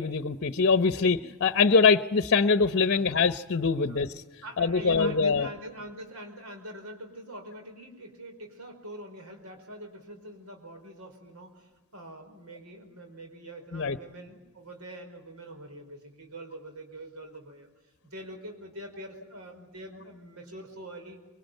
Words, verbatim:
with you completely. Obviously, uh, and you're right. The standard of living has to do with this uh, because Exactly, uh, and and this and and the result of this automatically it, it takes a toll on your health. That's why the differences in the bodies of you know uh maybe maybe yeah, you know right, women over there and women over here, basically girls over there, girl- girls over here. They look at they appear um, they mature so early